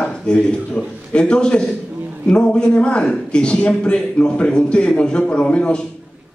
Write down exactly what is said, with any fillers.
de esto. Entonces, no viene mal que siempre nos preguntemos, yo por lo menos